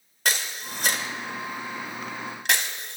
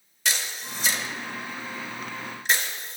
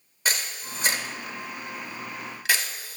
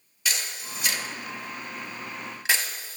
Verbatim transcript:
(no speech)